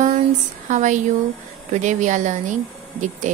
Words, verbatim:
How are you? Today we are learning dictation.